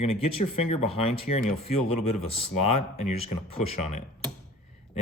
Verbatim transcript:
You're gonna get your finger behind here and you'll feel a little bit of a slot and you're just gonna push on it.